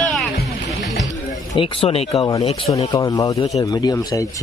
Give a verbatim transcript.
એકસો ને એકાવન એકસો ને એકાવન ભાવ થયો છે, મીડિયમ સાઇઝ